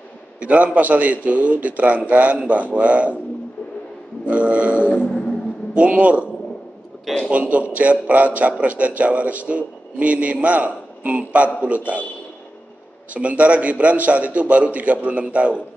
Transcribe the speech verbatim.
Di dalam pasal itu diterangkan bahwa uh, umur okay. untuk capres dan cawapres itu minimal empat puluh tahun. Sementara Gibran saat itu baru tiga puluh enam tahun.